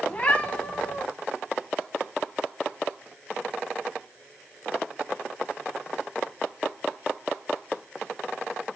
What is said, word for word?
(no speech)